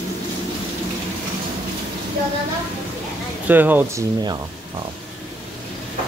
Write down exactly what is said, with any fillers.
有的都浮起来，那有。最后几秒，好。